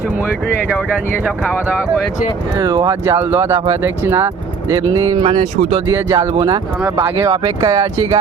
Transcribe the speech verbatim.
ময়ূরটুরি এটা ওটা নিয়ে সব খাওয়া দাওয়া করেছে। লোহার জাল দেওয়া, তারপরে দেখছি না এমনি মানে সুতো দিয়ে জ্বালবো না, আমরা বাঘের অপেক্ষায় আছি।